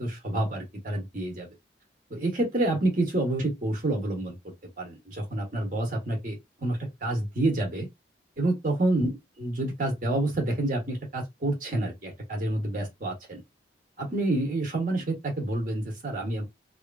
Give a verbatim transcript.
স্বভাব আরকি তারা দিয়ে যাবে। তো এক্ষেত্রে আপনি কিছু অবশ্যই কৌশল অবলম্বন করতে পারেন। যখন আপনার বস আপনাকে কোন একটা কাজ দিয়ে যাবে এবং তখন যদি কাজ দেওয়া অবস্থায় দেখেন যে আপনি একটা কাজ করছেন আরকি, একটা কাজের মধ্যে ব্যস্ত আছেন। আপনি সম্মানের সহিত তাকে বলবেন যে, "স্যার আমি আপ"